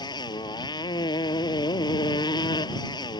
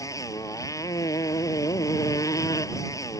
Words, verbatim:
(no speech)